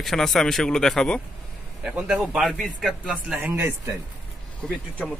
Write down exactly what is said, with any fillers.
Collection আছে, আমি সেগুলো দেখাবো। এখন দেখো Barbie skirt plus lehenga style, খুবই একটু চমৎকার।